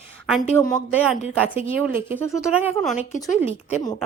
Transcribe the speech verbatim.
aunty homework দেয়, আন্টির কাছে গিয়েও লিখেছো, সুতরাং এখন অনেক কিছুই লিখতে মোটা